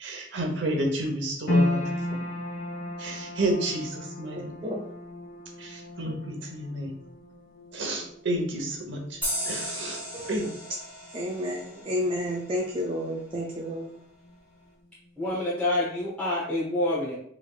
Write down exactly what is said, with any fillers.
I pray that you restore a hundredfold. In Jesus' mighty name. Glory to your name. Thank you so much. Amen. Amen. Thank you, Lord. Thank you, Lord. Woman of God, you are a warrior.